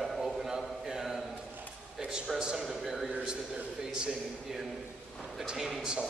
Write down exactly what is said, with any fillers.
open up and express some of the barriers that they're facing in attaining self